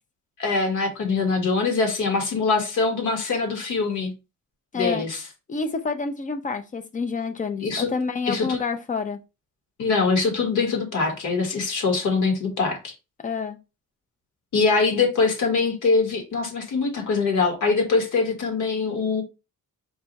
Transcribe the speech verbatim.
É, na época de Indiana Jones, é assim, é uma simulação de uma cena do filme É. deles. E isso foi dentro de um parque, esse do Indiana Jones? Ou Isso, também em isso algum tu- lugar fora? não, isso tudo dentro do parque. Aí esses shows foram dentro do parque. Ah, E aí depois também teve, nossa, mas tem muita coisa legal. Aí depois teve também o